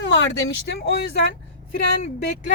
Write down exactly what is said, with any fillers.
var demiştim. O yüzden fren bekler